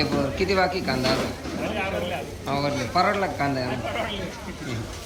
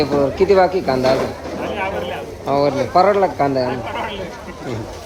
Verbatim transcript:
किती बाकी कांदा आवरले परवडला कांदा